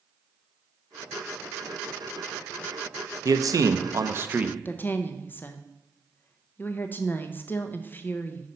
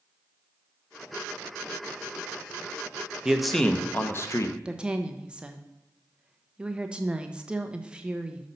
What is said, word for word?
he had seen on the street. D'Artagnan, he said, you are here tonight, still infuriated.